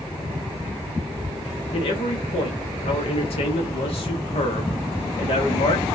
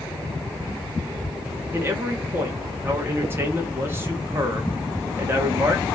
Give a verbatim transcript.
In every point, our entertainment was superb, and I remarked